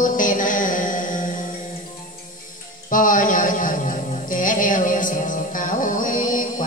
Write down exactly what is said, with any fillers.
tên bò nhờ thằng kẻ đeo sổ cáo